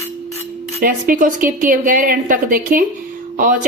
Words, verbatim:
recipe को skip किए बगैर एंड तक देखें और